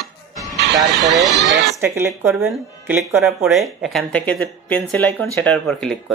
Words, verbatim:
তারপরে নেক্সটে ক্লিক করবেন। ক্লিক করার পরে এখান থেকে যে পেন্সিল আইকন সেটার উপর ক্লিক করবেন।